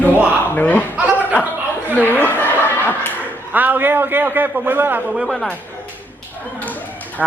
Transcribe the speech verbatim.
หนูอ่ะหนูเอาแล้วมันจับกระเป๋าหนูอ่าโอเคโอเคโอเคปรบมือเพื่อนหน่อยปรบมือเพื่อนหน่อย